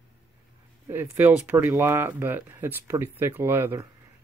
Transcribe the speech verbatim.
It feels pretty light, but it's pretty thick leather.